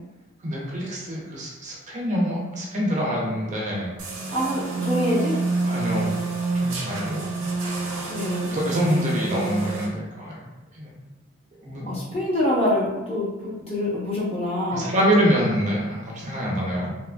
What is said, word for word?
넷플릭스 그 스 스페인 영화 스페인 드라마였는데 아 종이의 집? 아니요. 종이의 집 말고 네. 여 여성분들이 나오는 거였는데 아 아 스페인 드라마를 또 보 들 보셨구나. 사람 이름이었는데 갑자기 생각이 안 나네요.